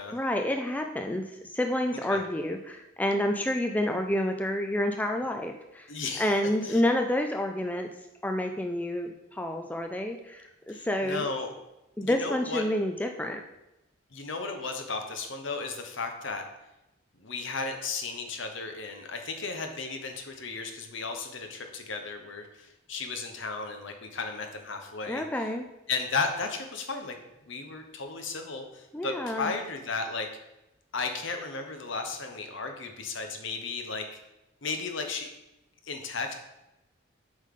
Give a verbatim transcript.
Right, it happens. Siblings Yeah. argue, and I'm sure you've been arguing with her your entire life. And Yeah. none of those arguments are making you pause, are they? So No. You this know one what shouldn't be any different. you know what it was about this one, though, is the fact that we hadn't seen each other in I think it had maybe been two or three years because we also did a trip together where she was in town and, like, we kinda met them halfway, Okay. and that that trip was fine, like, we were totally civil, but Yeah. prior to that, like, I can't remember the last time we argued besides maybe, like maybe, like, she in text